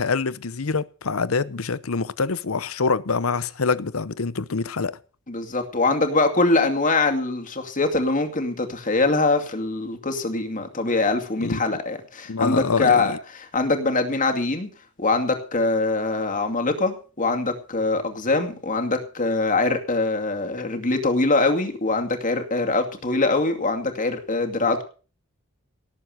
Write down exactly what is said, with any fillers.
ألف جزيرة بعادات بشكل مختلف وأحشرك بقى مع أسهلك بتاع مئتين تلتمية حلقة. بالظبط، وعندك بقى كل انواع الشخصيات اللي ممكن تتخيلها في القصه دي، ما طبيعي ألف ومئة م. حلقه يعني. ما عندك اه آه، يعني عندك بني ادمين عاديين، وعندك آه، عمالقه، وعندك آه، اقزام، وعندك آه، عرق آه، رجليه طويله قوي، وعندك عرق آه، رقبته طويله قوي، وعندك عرق آه، دراعاته